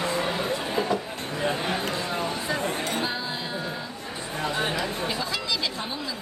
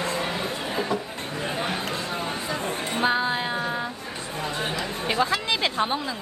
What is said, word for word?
고마워요. 이거 한 입에 다 먹는